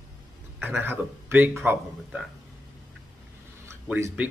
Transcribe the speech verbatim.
And I have a big problem with that. What his big